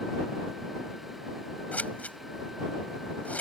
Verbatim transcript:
(no speech)